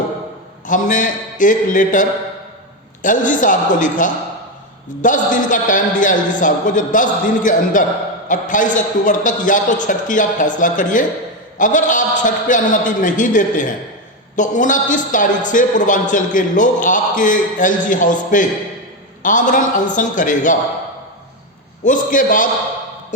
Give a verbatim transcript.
हमने एक letter LG साहब को लिखा, दस दिन का टाइम दिया एलजी साहब को, जो दस दिन के अंदर अट्ठाईस अक्टूबर तक या तो छठ की आप फैसला करिए, अगर आप छठ पे अनुमति नहीं देते हैं तो उनतीस तारीख से पूर्वांचल के लोग आपके एलजी हाउस पे आमरण अनशन करेगा। उसके बाद